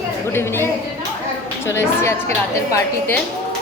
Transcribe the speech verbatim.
Good evening, চলে এসেছি আজকে রাতের পার্টিতে।